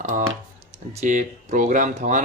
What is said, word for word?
જે પ્રોગ્રામ થવાનો